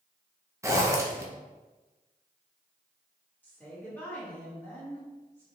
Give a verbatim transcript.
Say goodbye to him then.